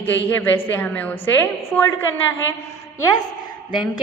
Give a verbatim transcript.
गई है वैसे हमें उसे फोल्ड करना है। Yes, then